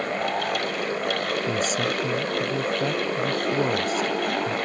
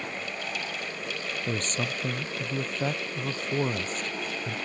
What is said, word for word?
There is something to the effect of a forest, an